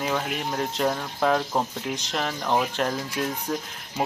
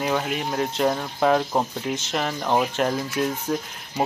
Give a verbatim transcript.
वाली है मेरे चैनल पर कंपटीशन और चैलेंजेस